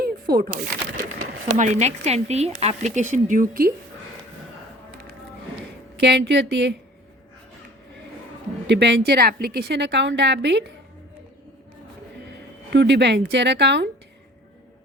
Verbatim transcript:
Four thousand. तो हमारी next entry है एप्लीकेशन ड्यू की। क्या एंट्री होती है? Debenture application account debit to debenture account